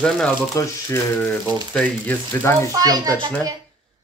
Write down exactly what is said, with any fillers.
Możemy albo coś, bo tutaj jest wydanie o, świąteczne. Fajne, takie...